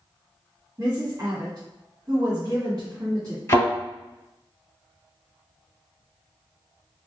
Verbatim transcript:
Missus Abbot, who was given to primitive